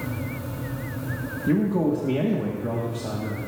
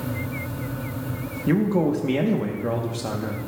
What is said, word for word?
You will go with me anyway, your older son.